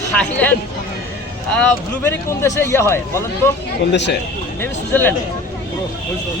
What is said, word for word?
Thailand blueberry কোন দেশে ইয়ে হয় বলেন তো? কোন দেশে? Maybe Switzerland.